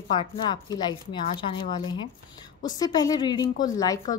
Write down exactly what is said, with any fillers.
Partner आपकी life में आ जाने वाले हैं। उससे पहले रीडिंग को लाइक कर